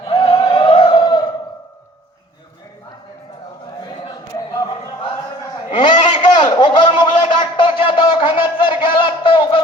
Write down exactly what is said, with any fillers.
medical उकल मुगले डॉक्टरच्या दवाखान्यात जर गेलात तर